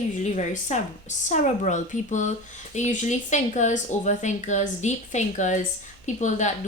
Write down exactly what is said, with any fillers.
usually very cere- cerebral. People, they're usually thinkers, overthinkers, deep thinkers, people that